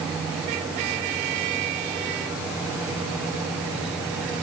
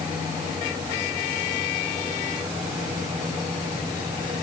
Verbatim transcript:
(no speech)